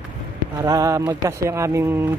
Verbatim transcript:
para magkasya ang aming